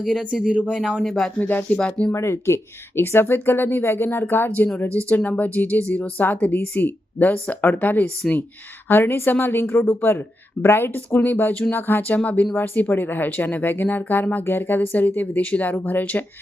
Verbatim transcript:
ભગીરથસિંહ ધીરુભાઈ નાઓને બાતમીદારથી બાતમી મળેલ કે એક સફેદ કલરની વેગેનાર કાર જેનો રજિસ્ટર નંબર જીજે ઝીરો સાત ડીસી દસ અડતાલીસની હરણીસમા લિંક રોડ ઉપર બ્રાઇટ સ્કૂલની બાજુના ખાંચામાં બિનવારસી પડી રહેલ છે અને વેગેનાર કારમાં ગેરકાયદેસર રીતે વિદેશી દારૂ ભરેલ છે।